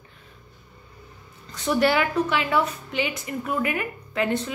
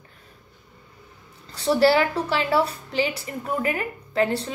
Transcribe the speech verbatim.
So there are two kind of plates included in Peninsular